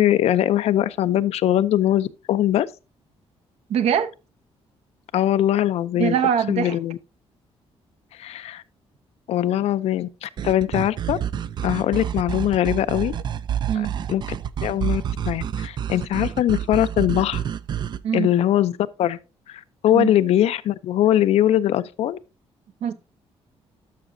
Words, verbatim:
الاقي واحد واقف على الباب بشغلانته ان هو يزقهم بس. بجد؟ اه والله يا العظيم، لهوي على اقسم بالله. الضحك. والله العظيم. طب انت عارفه، هقول لك معلومه غريبه قوي، مم. ممكن تكوني اول مره تسمعيها. انت عارفه ان فرس البحر مم. اللي هو الذكر هو مم. اللي بيحمل وهو اللي بيولد الاطفال؟ بس